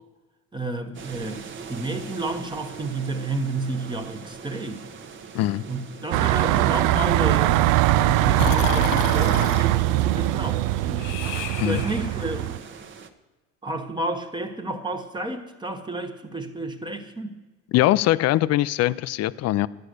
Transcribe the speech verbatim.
Äh, äh, die Medienlandschaften, die verändern sich ja extrem. Mhm. Und das ist auch mal, nicht, äh, hast du mal später nochmals Zeit, das vielleicht zu besprechen? Ja, sehr gerne, da bin ich sehr interessiert dran, ja.